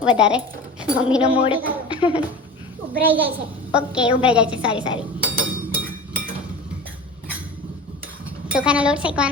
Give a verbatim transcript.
વધારે મમ્મીનો મૂડ ઉભરાઈ જાય છે. ઓકે ઉભરાઈ જાય છે. Sorry sorry. ચોખાનો લોટ શેકવાનો.